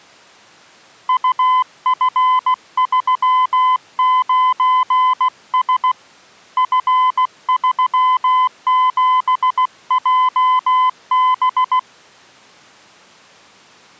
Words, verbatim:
(no speech)